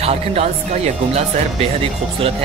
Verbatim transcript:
Jharkhand dance का यह गुमला शहर बेहद ही खूबसूरत है।